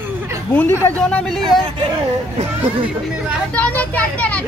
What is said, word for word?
बूंदी का जो ना मिली है।